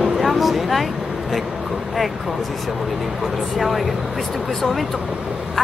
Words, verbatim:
Andiamo, sì. Dai. Ecco. Ecco. Così siamo nell'inquadratura. Siamo, questo in questo momento